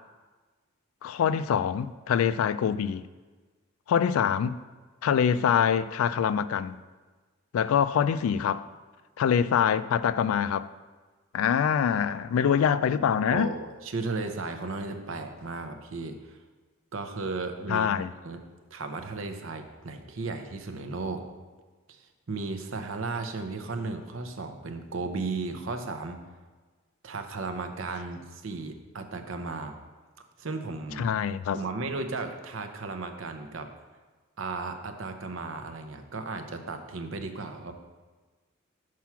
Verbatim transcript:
ข้อที่สองทะเลทรายโกบีข้อที่สามทะเลทรายทาคารามากัน แล้วก็ข้อที่สี่ครับทะเลทรายปาตากามาครับอ่าไม่รู้ว่ายากไปหรือเปล่านะโอ้ชื่อทะเลทรายเขาน่าจะแปลกมากอะพี่ก็คือใช่มีถามว่าทะเลทรายไหนที่ใหญ่ที่สุดในโลกมีซาฮาราใช่ไหมพี่ข้อหนึ่งข้อสองเป็นโกบีข้อสามทาคารามากันสี่อัตากามาซึ่งผมใช่ครับผมอะไม่รู้จักทาคารามากันกับอาอัตากามาอะไรเงี้ยก็อาจจะตัดทิ้งไปดีกว่าครับ